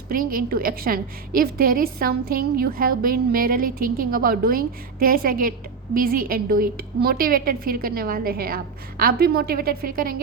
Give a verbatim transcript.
spring into action. If there is something you have been merely thinking about doing, there say get busy and do it. Motivated feel करने वाले हैं आप आप भी motivated feel करेंगे